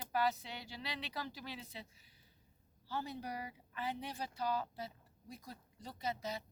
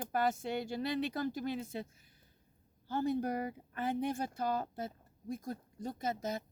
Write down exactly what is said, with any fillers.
a passage, and then they come to me and they say, Hummingbird, I never thought that we could look at that